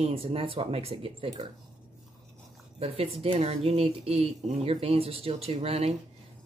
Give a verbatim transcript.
beans, and that's what makes it get thicker. But if it's dinner and you need to eat and your beans are still too runny,